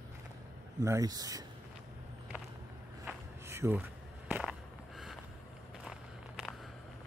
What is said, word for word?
Nice shore.